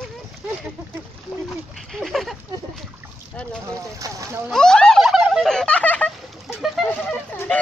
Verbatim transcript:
Ano,